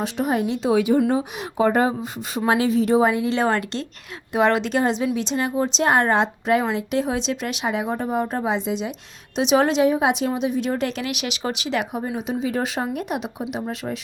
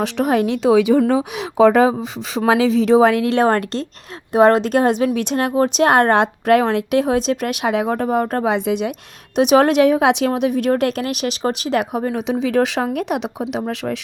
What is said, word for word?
নষ্ট হয়নি, তো ওই জন্য কটা মানে ভিডিও বানিয়ে নিলাম আর কি। তো আর ওদিকে হাজব্যান্ড বিছানা করছে, আর রাত প্রায় অনেকটাই হয়েছে, প্রায় সাড়ে এগারোটা বারোটা বাজে যায়। তো চলো যাই হোক, আজকের মতো ভিডিওটা এখানে শেষ করছি। দেখা হবে নতুন ভিডিওর সঙ্গে, ততক্ষণ তোমরা সবাই